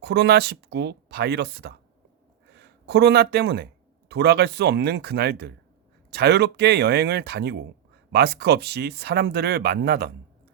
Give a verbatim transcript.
코로나 십구 바이러스다. 코로나 때문에 돌아갈 수 없는 그날들, 자유롭게 여행을 다니고 마스크 없이 사람들을 만나던